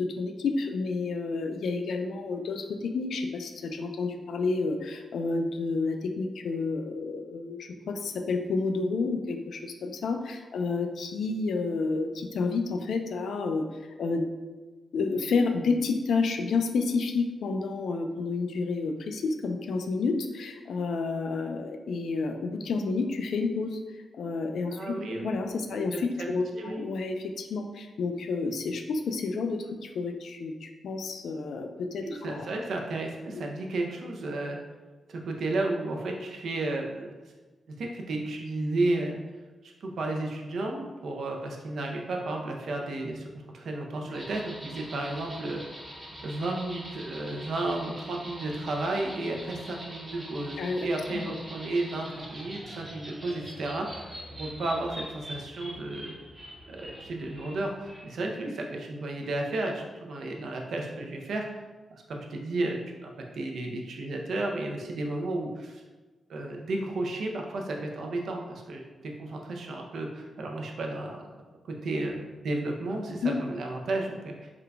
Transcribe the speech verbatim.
de ton équipe, mais heu, il y a également, heu, d'autres techniques. Je sais pas si tu as déjà entendu parler, heu heu, de la technique, heu, je crois que ça s'appelle Pomodoro ou quelque chose comme ça, heu, qui, heu, qui t'invite en fait à, heu heu heu, faire des petites tâches bien spécifiques pendant, heu, pendant une durée, heu, précise comme quinze minutes, heu et heu, au bout de quinze minutes, tu fais une pause, heu et Ah ensuite oui, heu, voilà, c'est ça et ensuite tu reprends oui. ouais, effectivement. Donc heu, c'est je pense que c'est le genre de truc qu'il faudrait que tu tu penses, heu, Oui, peut-être c'est c'est à vrai que c'est intéressant, ça me dit quelque chose, heu, ce côté-là où en fait tu fais, hem, je sais que c'était utilisé, heu, surtout par les étudiants pour, heu, parce qu'ils n'arrivaient pas par exemple à faire des se concentrer longtemps sur les tâches, donc ils faisaient par exemple, heu, vingt minutes, heu, vingt ou trente minutes de travail et après cinq minutes de pause Ah oui, et après ils absolument. reprenaient vingt trente minutes, cinq minutes de pause et cetera pour ne pas avoir cette sensation de, heu, tu sais, de lourdeur. Mais c'est vrai que oui, ça peut être une bonne idée à faire et surtout dans les dans la tâche que je vais faire. Parce que comme je t'ai dit, heu, tu peux impacter les l'utilisateur, mais il y a aussi des moments où, heu, décrocher parfois ça peut être embêtant parce que tu es concentré sur un peu alors moi je suis pas dans un côté, heu, développement, c'est Mmh ça mh. comme l'avantage donc heu